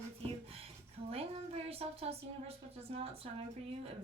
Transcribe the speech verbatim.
with you. Claim them for yourself. Trust the universe what does not. It's not meant for you.